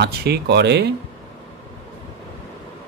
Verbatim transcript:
মাছি করে